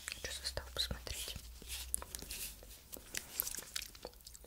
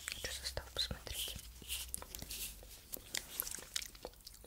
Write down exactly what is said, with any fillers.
Хочу состав посмотреть.